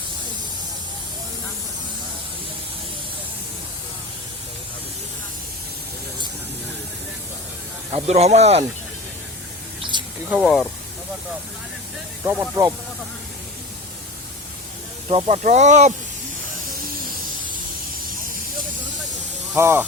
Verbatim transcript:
আব্দুর রহমান, কি খবর? টপ আর top top আর top. হ্যাঁ